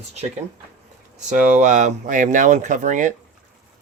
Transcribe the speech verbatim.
this chicken. So um, I am now uncovering it.